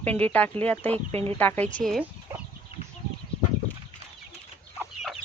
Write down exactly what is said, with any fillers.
पेंडी टाकली, आता एक पेंडी टाकायची आहे.